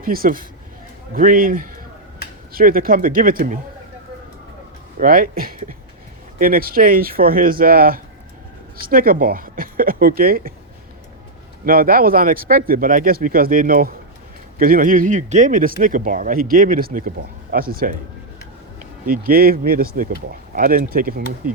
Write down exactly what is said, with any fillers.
piece of green straight to come to give it to me, right? In exchange for his uh, Snicker bar, okay? Now that was unexpected, but I guess because they know, because you know, he, he gave me the Snicker bar, right? He gave me the Snicker bar, I should say. He gave me the Snicker bar. I didn't take it from him. He